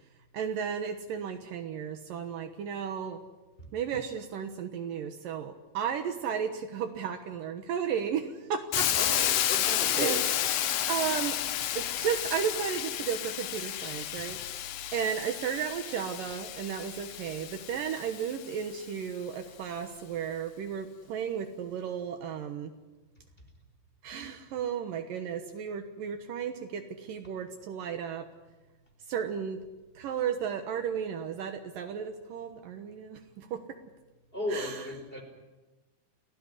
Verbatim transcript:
And then it's been like ten years. So I'm like, you know, maybe I should just learn something new. So I decided to go back and learn coding. and, um, it's just, I decided just to go for computer science, right? And I started out with Java, and that was okay. But then I moved into a class where we were playing with the little, um, oh my goodness, we were we were trying to get the keyboards to light up certain colors. The Arduino, is that is that what it is called? The Arduino board? Oh, a, a,